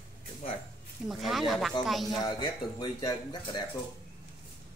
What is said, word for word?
Đúng rồi. Nhưng mà khá là đặc cây nha. Ghép tường vi chơi cũng rất là đẹp luôn.